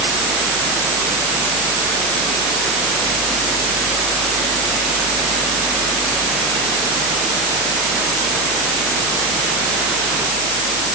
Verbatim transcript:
(no speech)